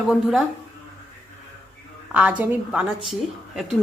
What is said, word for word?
বন্ধুরা, আজ আমি বানাচ্ছি একটি